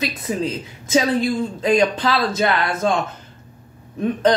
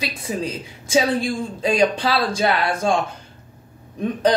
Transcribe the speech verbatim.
fixing it, telling you they apologize or uh,